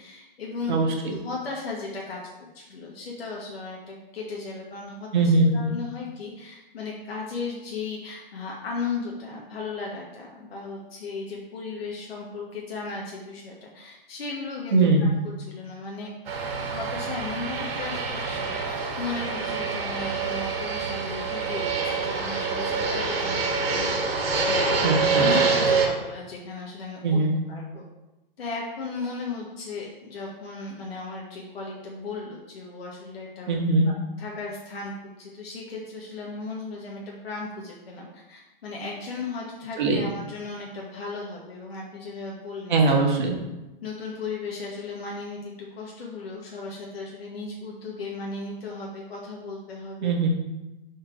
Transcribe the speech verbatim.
এবং অবশ্যই। হতাশা যেটা কাজ করছিল সেটাও আসলে অনেকটা কেটে যাবে। কারণ হুম, হতাশার হুম, হুম। কারণে হয় কি? মানে কাজের যেই আ আনন্দটা, ভালো লাগাটা বা হচ্ছে এই যে পরিবেশ সম্পর্কে জানার যে বিষয়টা, সেগুলোও কিন্তু হুম। কাজ করছিল না। মানে হতাশা এমনভাবে গ্রাস করছিল, মনে হচ্ছিল যে আমি একদম অতল সাগরে ডুবে গেছি। যেখানে আসলে সাঁতারে জানতে পারবো না। মানে আচ্ছা। নদী খুঁজে পাবো না যেখানে আসলে আমি হুম, হুম। উঠতে পারবো। তো এখন মনে হচ্ছে যখন মানে আমার যে কলিগটা বলল যে ও আসলে একটা হুম, হুম। থা থাকার স্থান খুঁজছে। তো সেক্ষেত্রে আসলে আমার মনে হলো যে আমি একটা প্রাণ খুঁজে পেলাম। মানে একজন হয়তো থাকলে আসলেই। আমার জন্য অনেকটা ভালো হবে এবং আপনি যেভাবে বললেন হ্যাঁ, হ্যাঁ, অবশ্যই। নতুন পরিবেশে আসলে মানিয়ে নিতে একটু কষ্ট হলেও সবার সাথে আসলে নিজ উদ্যোগে মানিয়ে নিতে হবে, কথা বলতে হবে। হুম, হুম।